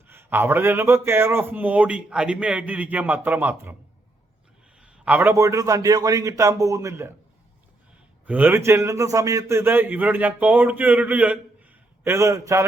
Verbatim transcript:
അവിടെ ചെല്ലുമ്പോൾ care of Modi, അടിമയായിട്ടിരിക്കാൻ അത്രമാത്രം. അവിടെ പോയിട്ടൊരു തണ്ടിയോ കൊലയും കിട്ടാൻ പോകുന്നില്ല. കയറി ചെല്ലുന്ന സമയത്ത് ഇത് ഇവരോട് ഞാൻ കാണിച്ചു തരുന്നുണ്ട്, ഞാൻ ഏത്